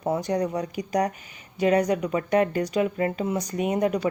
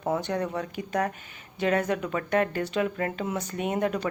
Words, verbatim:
ਪੌਂਚਿਆਂ ਦੇ ਵਰਕ ਕੀਤਾ। ਜਿਹੜਾ ਇਸ ਦਾ ਦੁਪੱਟਾ ਡਿਜੀਟਲ ਪ੍ਰਿੰਟ ਮਸਲੀਨ ਦਾ ਦੁਪੱਟਾ